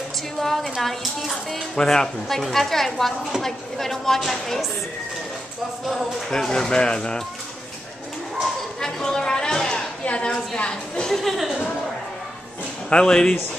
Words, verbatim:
too long and not eat these things. What happens? Like what after I watch, like if I don't wash my face. They're, they're bad, huh? At Colorado? Yeah, that was bad. Hi, ladies.